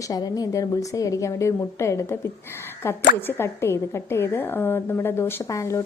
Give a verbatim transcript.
ശരണ്യ എന്താണ് ബുൾസൈ അടിക്കാൻ വേണ്ടി ഒരു മുട്ട എടുത്ത് കത്തി വെച്ച് കട്ട് ചെയ്ത് കട്ട് ചെയ്ത് നമ്മുടെ ദോശ പാനിലോട്ട്